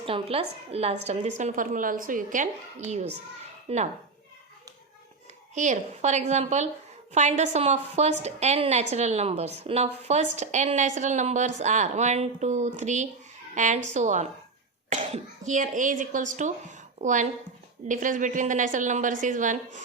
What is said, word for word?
term plus last term. This one formula also you can use. Now here for example, find the sum of first n natural numbers. Now first n natural numbers are one, two, three and so on. Here a is equals to one. Difference between the natural numbers is one.